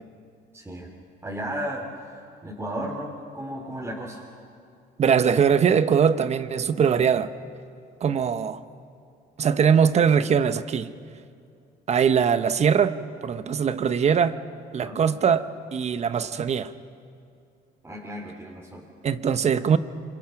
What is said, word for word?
Sí. Allá en Ecuador, ¿no? ¿Cómo, cómo es la cosa? Verás, la geografía de Ecuador también es súper variada. Como, o sea, tenemos tres regiones aquí. Hay la, la sierra, por donde pasa la cordillera, la Ajá. costa y la Amazonía. Ah, claro, tienes razón. Entonces, ¿cómo